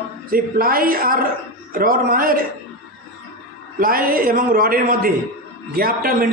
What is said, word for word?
সেই প্লাই আর রড মানে প্লাই এবং রডের মধ্যে গ্যাপটা